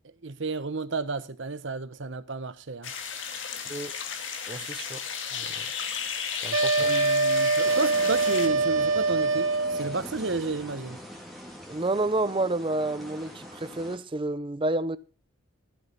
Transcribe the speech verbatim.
Il fait une remontada cette année, ça, ça n'a pas marché, hein. Et ouais, c'est sûr. Euh, C'est important. Hum, Toi, toi, tu, c'est c'est quoi ton équipe? C'est le Barça, j'ai- j'ai- j'imagine. Non, non, non, moi, le- ma- mon équipe préférée, c'est le Bayern Munich.